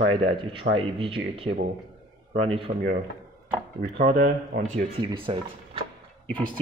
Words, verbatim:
try that. You try a V G A cable, run it from your recorder onto your T V set. If you still